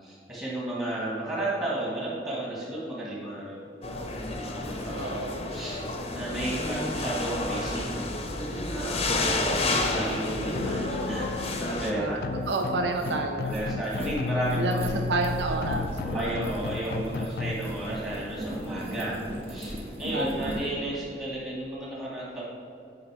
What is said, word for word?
Kasi nung mga nakaraang taon, maraming taon na siguro mga lima oo, na may parang masyado akong busy. Sa pera. Oo, pareho tayo. Parehas tayo. I mean marami Wala basta tayong na oras. Ayaw ko, ayaw ko mag-aksaya ng oras lalo na sa umaga. Ngayon, na-realize ko talaga nung mga nakaraang taon